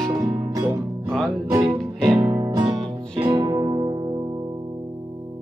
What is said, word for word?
som kom aldrig hem igen.